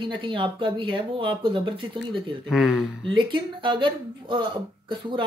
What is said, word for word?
कहीं ना कहीं आपका भी है, वो आपको जबरदस्ती तो नहीं धकेलते। लेकिन अगर कसूर